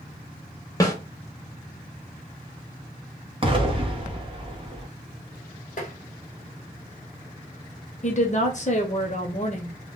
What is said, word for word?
He did not say a word all morning.